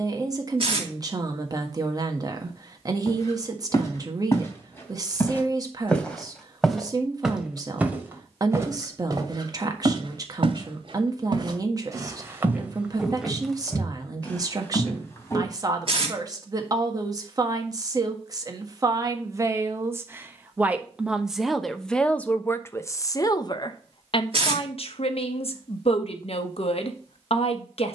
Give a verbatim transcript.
There is a compelling charm about the Orlando, and he who sits down to read it with serious purpose will soon find himself under the spell of an attraction which comes from unflagging interest and from perfection of style and construction. I saw them first, that all those fine silks and fine veils, why, Mamselle, their veils were worked with silver, and fine trimmings boded no good. I guess